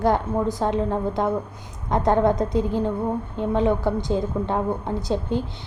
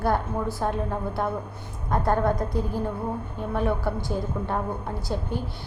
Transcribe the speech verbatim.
మూడు సార్లు నవ్వుతావు. ఆ తర్వాత తిరిగి నువ్వు యమలోకం చేరుకుంటావు అని చెప్పి